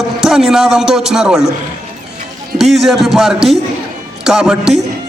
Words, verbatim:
కొత్త నినాదంతో వచ్చినారు వాళ్ళు. బీజేపీ పార్టీ కాబట్టి